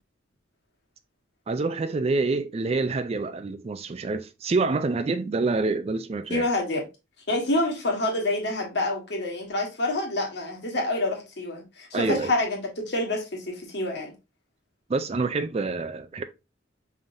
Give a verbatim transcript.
عايز اروح الحته اللي هي ايه، اللي هي الهاديه بقى اللي في مصر، مش عارف، سيوه عامه هاديه، ده اللي ده اللي سمعته سيوة يعني. هادية، يعني سيوة مش فرهضة زي دهب بقى وكده، يعني انت عايز تفرهد لا، ما هتزهق قوي لو رحت سيوة، عشان ايوه مفيهاش ايوه. حاجة، انت بتتشيل بس في سي- في سيوة يعني. بس انا بحب بحب